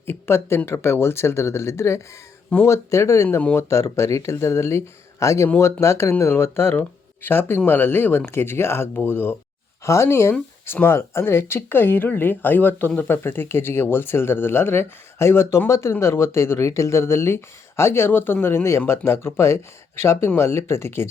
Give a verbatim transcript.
ಇಪ್ಪತ್ತೆಂಟು ರೂಪಾಯಿ ಹೋಲ್ಸೇಲ್ ದರದಲ್ಲಿದ್ದರೆ ಮೂವತ್ತೆರಡರಿಂದ ಮೂವತ್ತಾರು ರೂಪಾಯಿ ರೀಟೇಲ್ ದರದಲ್ಲಿ, ಹಾಗೆ ಮೂವತ್ತ್ನಾಲ್ಕರಿಂದ ನಲವತ್ತಾರು ಶಾಪಿಂಗ್ ಮಾಲಲ್ಲಿ ಒಂದು ಕೆ ಜಿಗೆ ಆಗ್ಬೋದು. ಆನಿಯನ್ ಸ್ಮಾಲ್ ಅಂದರೆ ಚಿಕ್ಕ ಈರುಳ್ಳಿ ಐವತ್ತೊಂದು ರೂಪಾಯಿ ಪ್ರತಿ ಕೆ ಜಿಗೆ ಹೋಲ್ಸೇಲ್ ದರದಲ್ಲಾದರೆ ಐವತ್ತೊಂಬತ್ತರಿಂದ ಅರವತ್ತೈದು ರೀಟೇಲ್ ದರದಲ್ಲಿ, ಹಾಗೆ ಅರವತ್ತೊಂದರಿಂದ ಎಂಬತ್ನಾಲ್ಕು ರೂಪಾಯಿ ಶಾಪಿಂಗ್ ಮಾಲಲ್ಲಿ ಪ್ರತಿ ಕೆ ಜಿ.